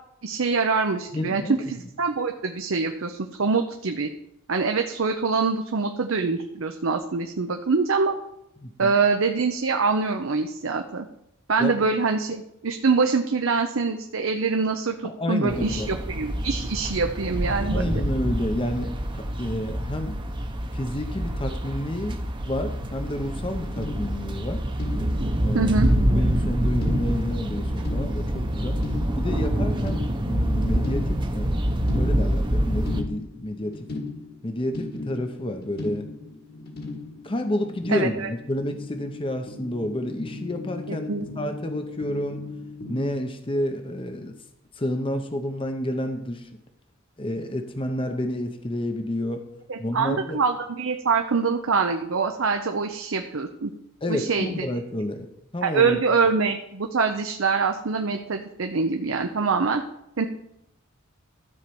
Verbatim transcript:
işe yararmış gibi. Yani çünkü fiziksel boyutta bir şey yapıyorsun, somut gibi. Hani evet, soyut olanı da somuta dönüştürüyorsun aslında işin bakılınca ama e, dediğin şeyi anlıyorum, o hissiyatı. Ben de böyle hani şey, üstüm başım kirlensin, işte ellerim nasıl tutsun, böyle iş yapayım, iş işi yapayım yani. Aynen öyle. Yani e, hem fiziki bir tatminliği var, hem de ruhsal bir tatminliği var. E, hı hı. Benim sonunda yorumlarımdan alıyorsun falan, o çok güzel. Bir de yaparken medyatif, öyle derler, medyatif, medyatif bir tarafı var, böyle kaybolup gidiyorum. Evet, evet. Söylemek istediğim şey aslında o. Böyle işi yaparken saate bakıyorum, ne işte e, sağından solumdan gelen dış e, etmenler beni etkileyebiliyor. Evet, anda Normalde kaldığın bir farkındalık anı gibi. O sadece o işi yapıyorsun. Bu evet, tam şeydi. olarak öyle. Tam Yani olarak örgü öyle. örmek, bu tarz işler aslında meditatif dediğin gibi, yani tamamen